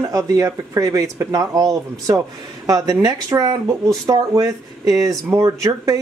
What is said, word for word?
of the Epic Prey baits, but not all of them. So uh, the next round, what we'll start with is more jerkbait.